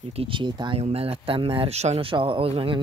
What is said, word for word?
Kicsit sétáljunk mellettem, mert sajnos ahhoz meg